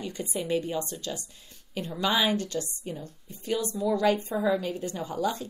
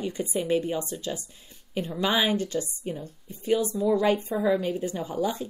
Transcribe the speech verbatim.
You could say maybe also just in her mind, it just, you know, it feels more right for her. Maybe there's no halachic